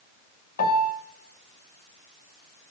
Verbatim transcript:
(no speech)